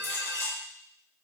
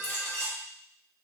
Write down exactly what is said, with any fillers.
(no speech)